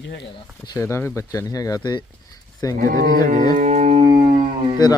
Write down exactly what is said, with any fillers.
ਹੈਗਾ ਦਾ। ਅੱਛਾ ਇਹਦਾ ਵੀ ਬੱਚਾ ਨਹੀਂ ਹੈਗਾ ਤੇ ਸਿੰਘ ਇਹਦੇ ਵੀ ਹੈਗੇ ਆ ਤੇ